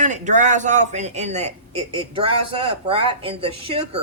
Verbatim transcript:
It dries off and, and that it, it dries up, right? And the sugar